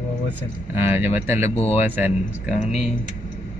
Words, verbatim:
Wawasan. Ah, Jambatan Lebuh Wawasan. Sekarang ni